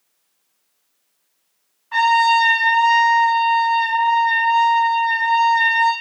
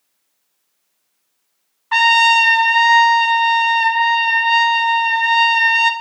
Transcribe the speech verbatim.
(no speech)